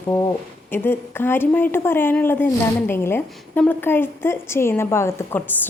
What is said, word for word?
അപ്പോൾ ഇത് കാര്യമായിട്ട് പറയാനുള്ളത് എന്താണെന്നുണ്ടെങ്കിൽ നമ്മൾ കഴുത്ത് ചെയ്യുന്ന ഭാഗത്ത് കുറച്ച്